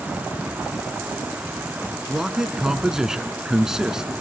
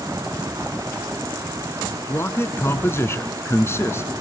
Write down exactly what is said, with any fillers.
Rocket composition consists